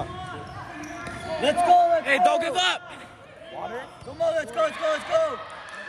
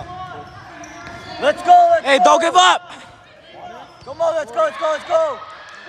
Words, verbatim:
Let's go, let's hey, go. Don't give up. Come on, let's go, let's go, let's go.